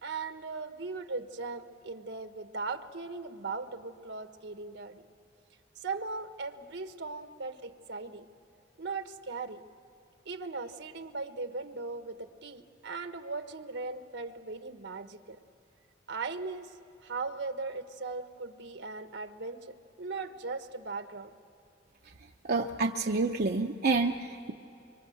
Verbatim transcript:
and uh, we would jump in there without caring about our clothes getting dirty. Somehow, every storm felt exciting, not scary. Even uh, sitting by the window with a tea and watching rain felt very magical. I miss how weather itself could be an adventure, not just a background. Uh, absolutely. And